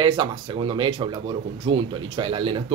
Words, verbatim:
Ma secondo me c'è un lavoro congiunto lì, cioè l'allenatore